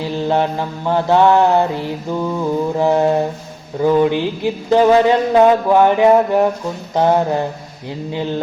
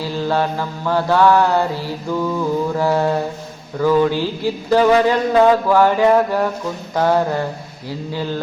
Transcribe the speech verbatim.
ಇಲ್ಲ ನಮ್ಮ ದಾರಿ ದೂರ, ರೋಡಿಗಿದ್ದವರೆಲ್ಲ ಗ್ವಾಡ್ಯಾಗ ಕುಂತಾರ, ಇನ್ನಿಲ್ಲ